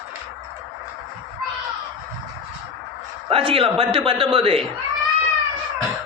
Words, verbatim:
வாசிக்கலாம். பத்து பத்தொன்பது